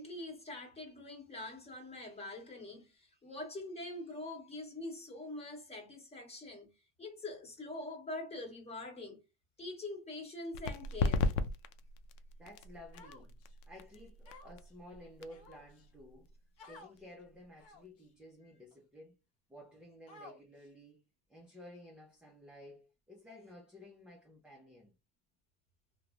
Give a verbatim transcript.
Recently started growing plants on my balcony. Watching them grow gives me so much satisfaction. It's uh, slow but uh, rewarding, teaching patience and care. That's lovely. I keep a small indoor plant too. Taking care of them actually teaches me discipline, watering them regularly, ensuring enough sunlight. It's like nurturing my companion.